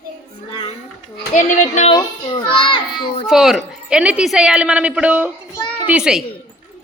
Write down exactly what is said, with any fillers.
ఎన్ని పెట్టినావు? ఫోర్. ఎన్ని తీసేయాలి మనం ఇప్పుడు? తీసేయి.